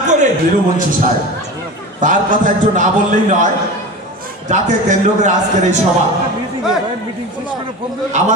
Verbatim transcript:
করে নীলুমঞ্চী সাহেব, তার কথা একটু না বললেই নয়, যাকে কেন্দ্র করে আজকের এই সভা।